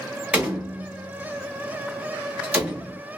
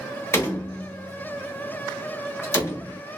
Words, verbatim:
(no speech)